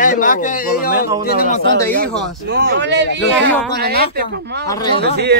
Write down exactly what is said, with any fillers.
Además que ellos tienen un montón de hijos. No, yo le dije los hijos cuando nazcan alrededor.